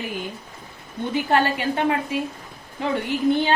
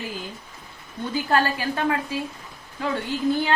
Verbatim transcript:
ಮುದಿ ಕಾಲಕ್ಕೆ ಎಂತ ಮಾಡ್ತಿ ನೋಡು. ಈಗ ನೀ